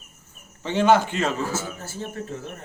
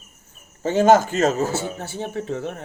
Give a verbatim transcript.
Pengen lagi aku. Nasi, nasinya beda kan?